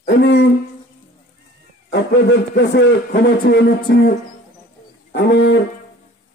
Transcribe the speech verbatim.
আমি আপনাদের কাছে ক্ষমা চেয়ে নিচ্ছি। আমার